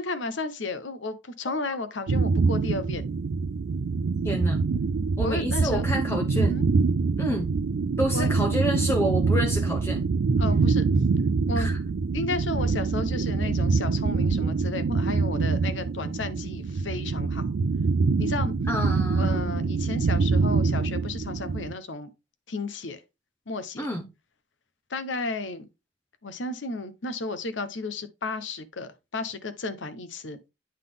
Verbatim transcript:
看马上写，我不从来我考卷我不过第二遍。天哪！我每一次我看考卷，嗯，都是考卷认识我，我不认识考卷。哦，不是，我应该说，我小时候就是那种小聪明什么之类，或还有我的那个短暂记忆非常好。你知道，嗯、呃，以前小时候小学不是常常会有那种听写、默写，嗯，大概我相信那时候我最高纪录是八十个，八十个正反义词。